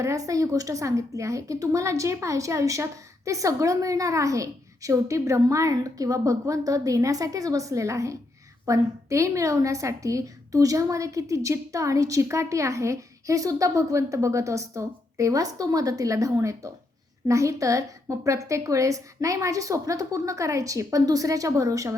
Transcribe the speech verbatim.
बऱ्याचदा ही गोष्ट सांगितली आहे की तुम्हाला जे पाहिजे आयुष्यात ते सगळं मिळणार आहे. शेवटी ब्रह्मांड किंवा भगवंत देण्यासाठीच बसलेला आहे, पण ते मिळवण्यासाठी तुझ्यामध्ये किती जिद्द आणि चिकाटी आहे हे सुद्धा भगवंत बघत असतो. तेव्हाच तो मदतीला धावून येतो. नाहीतर मग प्रत्येक वेळेस नाही माझी स्वप्न तर पूर्ण करायची पण दुसऱ्याच्या भरोशावर